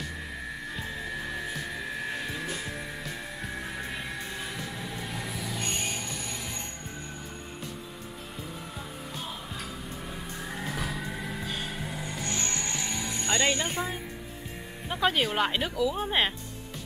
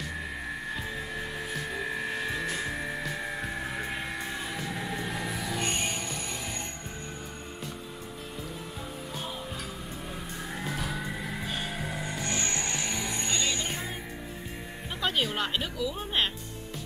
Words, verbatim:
Ở đây nó có nó có nhiều loại nước uống lắm nè.